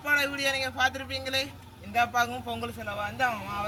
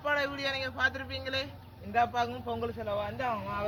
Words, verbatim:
பழைய வீடியோ நீங்கள் பார்த்துருப்பீங்களே. இந்த அப்பாவுக்கும் பொங்கல் செலவா இந்த